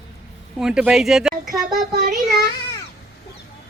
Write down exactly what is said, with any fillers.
ઊંટ ભાઈ જતો ખબર પડી ના